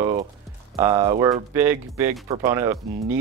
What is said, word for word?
So uh, we're a big, big proponent of need